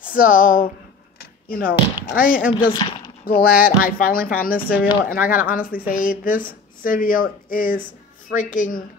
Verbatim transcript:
So, you know, I am just glad I finally found this cereal. And I gotta honestly say, this cereal is freaking